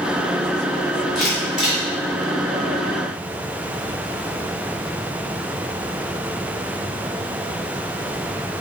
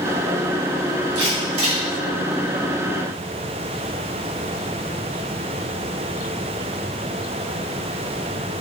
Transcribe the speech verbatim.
(no speech)